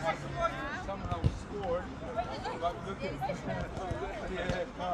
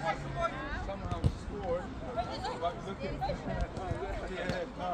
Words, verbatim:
Somehow scored, but look at